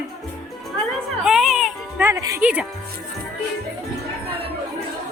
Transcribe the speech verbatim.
হ্যাঁ ভালো, এই যা